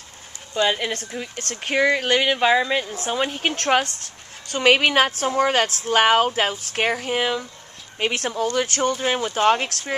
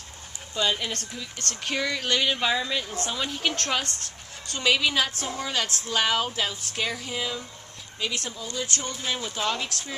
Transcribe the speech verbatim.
but in a secure living environment and someone he can trust. So maybe not somewhere that's loud, that will scare him. Maybe some older children with dog experience.